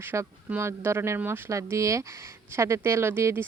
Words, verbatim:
সব ধরনের মশলা দিয়ে সাথে তেলও দিয়ে দিচ্ছি।